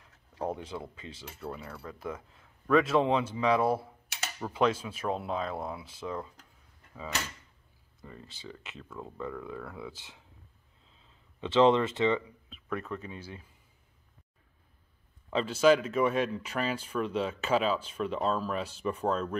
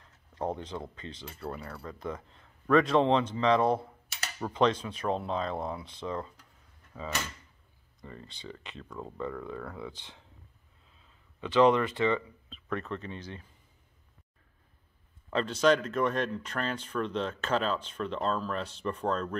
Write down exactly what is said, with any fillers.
all these little pieces go in there. But the original one's metal, replacements are all nylon. So um, you can see it keep it a little better there. That's that's all there is to it. It's pretty quick and easy. I've decided to go ahead and transfer the cutouts for the armrests before I re